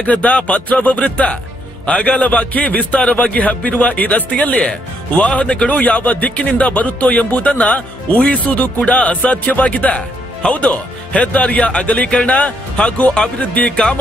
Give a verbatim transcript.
ಪತ್ರವೃತ್ತ ಅಗಲವಾಗಿ ವಿಸ್ತಾರವಾಗಿ ಹಬ್ಬಿರುವ ಈ ರಸ್ತೆಯಲ್ಲಿ ವಾಹನಗಳು ಯಾವ ದಿಕ್ಕಿನಿಂದ ಬರುತ್ತೋ ಎಂಬುದನ್ನ ಊಹಿಸುವುದು ಕೂಡ ಅಸಾಧ್ಯವಾಗಿದೆ. ಹೌದು, ಹೆದ್ದಾರಿಯ ಅಗಲೀಕರಣ ಹಾಗೂ ಅಭಿವೃದ್ಧಿ ಕಾಮ